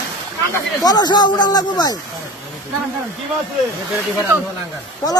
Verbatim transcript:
Paul's উড়ান লাগবো ভাই।